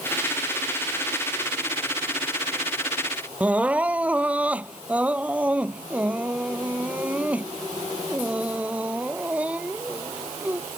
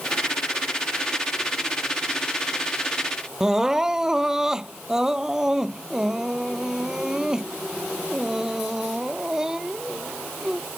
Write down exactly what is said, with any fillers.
(no speech)